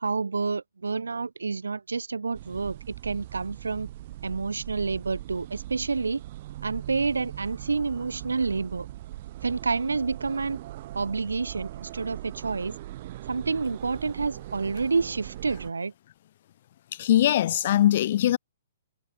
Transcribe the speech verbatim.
how bur- burnout is not just about work, it can come from emotional labor too, especially unpaid and unseen emotional labor. When kindness become an obligation instead of a choice, something important has already shifted, right? Yes, and you know.